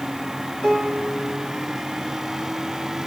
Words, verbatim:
(no speech)